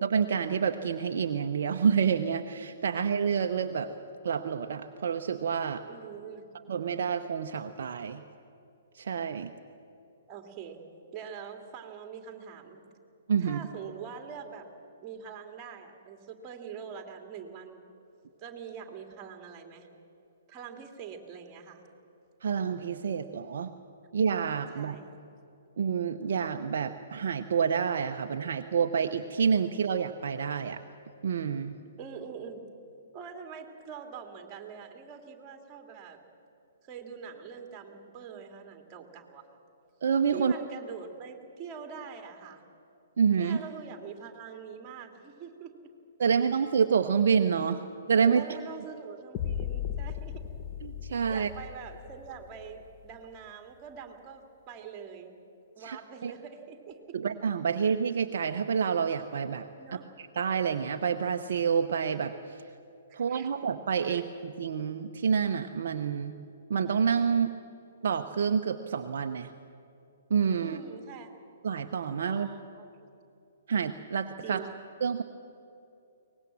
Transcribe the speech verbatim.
ก็เป็นการที่แบบกินให้อิ่มอย่างเดียว อะไรอย่างเงี้ย แต่ถ้าให้เลือก เลือกแบบรับรสอะ เพราะรู้สึกว่า อืม รับรสไม่ได้คงเฉาตาย ใช่ โอเค เดี๋ยว แล้วฟังแล้วมีคำถาม ถอือฮ้าึ สมมุติว่าเลือกแบบมีพลังได้อะ เป็นซูเปอร์ฮีโรแล้วกัน หนึ่ง วัน จะมี อยากมีพลังอะไรไหม? พลังพิเศษ อะไรอย่างเงี้ยค่ะ พลังพิเศษเหรอ? อยาอืม ใชกแบบ ่ อืม อยากแบบหายตัวได้อะค่ะ เหมือนหายตัวไปอีกที่หนึ่งที่เราอยากไปได้อะ อืม อืม ๆ ๆ เออ ทำไมเราตอบเหมือนกันเลยอะ นี่ก็คิดว่าชอบแบบ เคยดูหนังเรื่อง Jumper ไหมคะ? หนังเก่า ๆ อะค่ะ เออ มีคน ที่มันกระโดดไปเที่ยวได้อะค่ะ อือฮึ เนี่ยก็คืออยากมีพลังนี้มาก จะได้ไม่ต้องซื้อตั๋วเครื่องบินเนาะ จะได้จไะม่ ได้ไม่ต้องซื้อตั๋วเครื่องบิน ใช่ ใชอยากไป่ แบบ ฉันอยากไปดำน้ำ ก็ดำ ก็ไปเลย ใวช่ าร์ปไป เลย หรือไปต่างประเทศที่ไกล ๆ ถ้าเป็นเรา เราอยากไปแบบเนอาะ เมริกาใต้ อะไรอย่างเงี้ย ไปบราซิล ไปแบบ เพราะว่าถ้าแบบไปเองจริง ๆ ที่นั่นน่ะ มัน มันต้องนั่งต่อเครื่องเกือบ สอง วันแน่ะ อืม อืม ใช่ หลายต่อมาก หาย แล้ว จริง เครื่อง